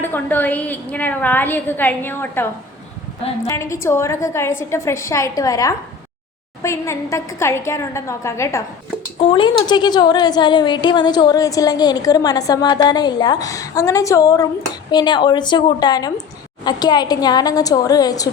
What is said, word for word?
കൊണ്ടുപോയി ഇങ്ങനെ റാലിയൊക്കെ കഴിഞ്ഞു കേട്ടോ. ആണെങ്കിൽ ചോറൊക്കെ കഴിച്ചിട്ട് ഫ്രഷ് ആയിട്ട് വരാം. അപ്പോൾ ഇന്ന് എന്തൊക്കെ കഴിക്കാനുണ്ടെന്ന് നോക്കാം കേട്ടോ. സ്കൂളിൽ നിന്ന് ഉച്ചയ്ക്ക് ചോറ് കഴിച്ചാലും വീട്ടിൽ വന്ന് ചോറ് കഴിച്ചില്ലെങ്കിൽ എനിക്കൊരു മനസ്സമാധാനം ഇല്ല. അങ്ങനെ ചോറും പിന്നെ ഒഴിച്ചു കൂട്ടാനും ഒക്കെ ആയിട്ട് ഞാനങ്ങ് ചോറ് കഴിച്ചു.